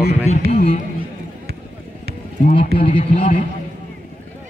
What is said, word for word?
में वहाँ पे खिलाड़ी